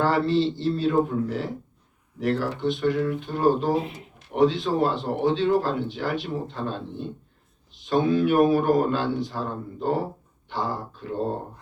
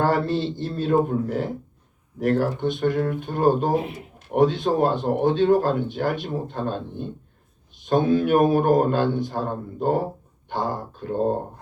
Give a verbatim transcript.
사람이 임의로 불매 내가 그 소리를 들어도 어디서 와서 어디로 가는지 알지 못하나니 성령으로 난 사람도 다 그러하니라.